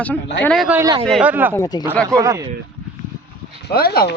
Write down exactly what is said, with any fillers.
এনেকে কৰিলে আহিব অট'মেটিকলি